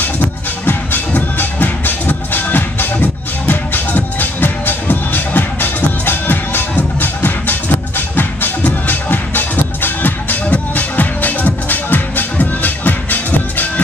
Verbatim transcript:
(no speech)